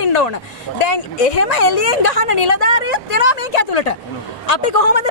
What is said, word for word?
ඉන්න ඕන. දැන් එහෙම එළියෙන් ගහන නිලධාරියෙක් වෙනවා මේක ඇතුළට. අපි කොහොමද